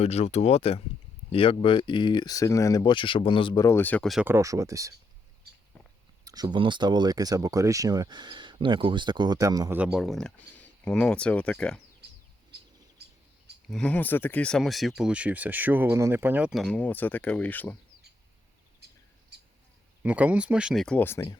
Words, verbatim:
жовтувати, якби і сильно я не бачу, щоб воно збиралось якось окрошуватись. Щоб воно ставило якесь або коричневе, ну якогось такого темного забарвлення. Воно оце отаке. Ну, це такий самосів получився. З чого воно непонятно, ну оце таке вийшло. Ну, кавун смачний, класний.